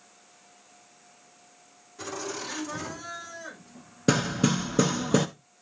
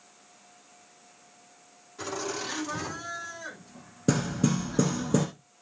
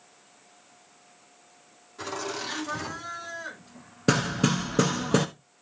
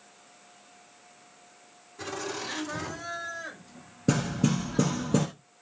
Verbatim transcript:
(no speech)